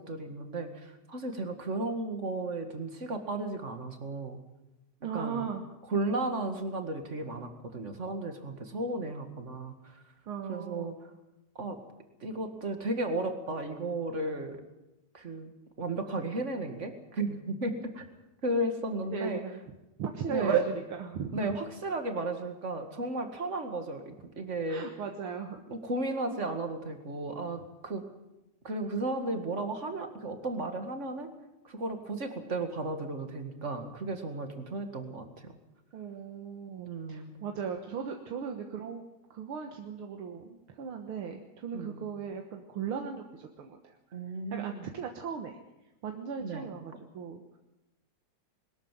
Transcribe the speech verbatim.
들이 있는데 사실 제가 그런 거에 눈치가 빠르지가 않아서 약간 아, 곤란한 순간들이 되게 많았거든요. 사람들이 저한테 서운해하거나. 어, 그래서 아, 이것들 되게 어렵다. 이거를 그 완벽하게 해내는 게 그랬었는데 이제 확실하게 네, 말해주니까. 네, 확실하게 말해주니까 정말 편한 거죠. 이- 이게 맞아요. 고민하지 않아도 되고, 아, 그, 그리고 그 사람들이 뭐라고 하면, 그 어떤 말을 하면은, 그거를 굳이 그대로 받아들여도 되니까, 그게 정말 좀 편했던 것 같아요. 어, 음, 맞아요. 저도, 저도 근데 그런, 그거는 기본적으로 편한데, 저는 음, 그거에 약간 곤란한 적도 있었던 것 같아요. 약간, 아, 음, 특히나 처음에. 완전히 처음에 네, 와가지고.